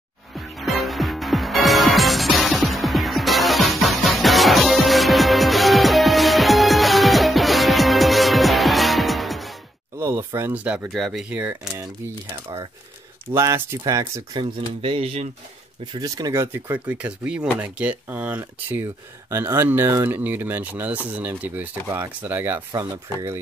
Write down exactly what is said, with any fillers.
Hello friends, Dapper Drappy here, and we have our last two packs of Crimson Invasion, which we're just going to go through quickly because we want to get on to an unknown new dimension. Now this is an empty booster box that I got from the pre-release.